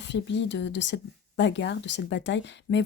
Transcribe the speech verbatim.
affaibli de, de cette bagarre, de cette bataille, mais